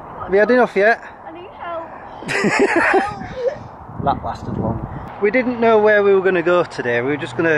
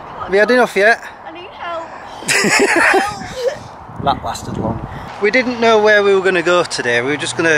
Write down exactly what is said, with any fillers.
Have you had enough yet? I need help. Help. That lasted long. We didn't know where we were going to go today. We were just going to